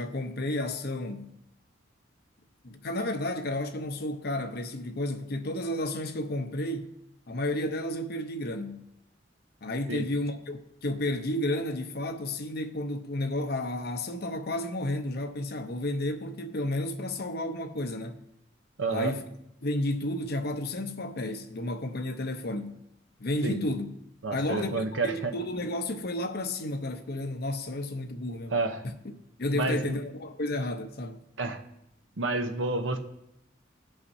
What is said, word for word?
Já comprei ação. Na verdade, cara, eu acho que eu não sou o cara para esse tipo de coisa, porque todas as ações que eu comprei, a maioria delas eu perdi grana. Aí teve Sim. uma que eu, que eu perdi grana de fato, assim, daí quando o negócio, a, a ação tava quase morrendo já, eu pensei, ah, vou vender porque pelo menos para salvar alguma coisa, né? Aí Aham. vendi tudo, tinha quatrocentos papéis de uma companhia telefônica. Vendi Sim. tudo. Aí Nossa, logo depois que eu telefônica. vendi tudo, o negócio foi lá para cima, cara. Fico olhando, nossa, eu sou muito burro mesmo. Ah, Eu devo estar mas, entendendo alguma coisa errada, sabe? ah, mas vou, vou